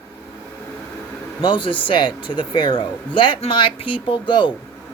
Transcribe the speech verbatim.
Moses said to the Pharaoh, "Let my people go,